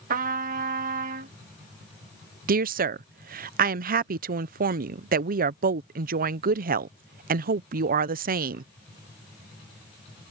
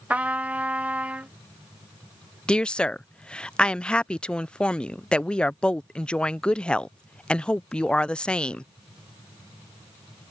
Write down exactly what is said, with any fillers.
Dear sir, I am happy to inform you that we are both enjoying good health and hope you are the same.